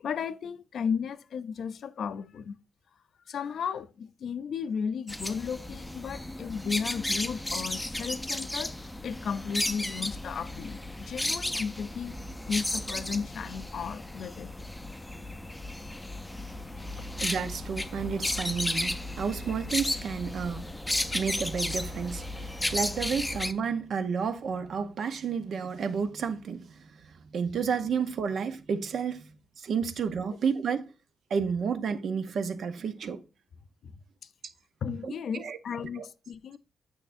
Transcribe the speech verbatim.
But I think kindness is just a powerful. Somehow can be really good looking, but if they are rude or self centered, it completely ruins the appeal. Genuine empathy makes a person shine or with it. That's true, and it's funny, you know, how small things can uh, make a big difference. Like the way someone uh, laugh or how passionate they are about something. Enthusiasm for life itself seems to draw people in more than any physical feature. Yes, and speaking